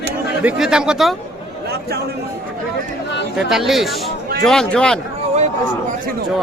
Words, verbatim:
বিক্রির দাম কত? তেতাল্লিশ। জোয়ান জোয়ান জোয়ান